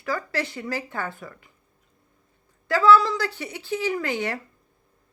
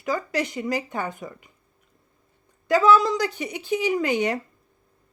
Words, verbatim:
dört, beş ilmek ters ördüm. Devamındaki iki ilmeği